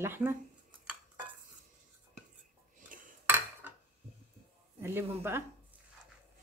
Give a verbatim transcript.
اللحمه، نقلبهم بقى.